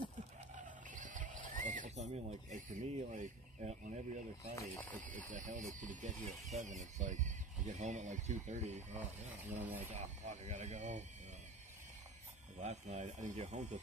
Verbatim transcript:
That's what I mean. Like, like to me, like on every other Friday, it's, it's, it's a hell to, to get here at seven. It's like I get home at like two thirty. Oh yeah. And then I'm like, oh fuck, I gotta go. Yeah. Last night I didn't get home till